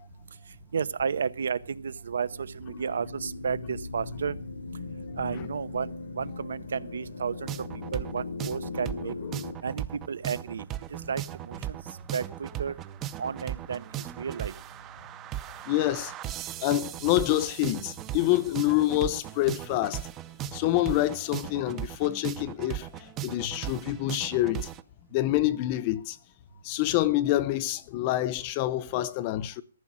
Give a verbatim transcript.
Yes, I agree. I think this is why social media also spread this faster. Uh, you know, one one comment can reach thousands of people. One post can make many people angry. It is like emotions spread quicker online than in real life. Yes, and not just hate, even rumors spread fast. Someone writes something, and before checking if it is true, people share it. Then many believe it. Social media makes lies travel faster than truth.